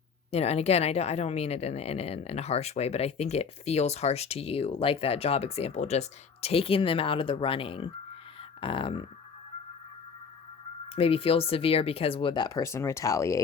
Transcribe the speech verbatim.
You know, and again, I don't I don't mean it in a in a in a harsh way, but I think it feels harsh to you, like that job example, just taking them out of the running. Um, maybe feels severe because would that person retaliate?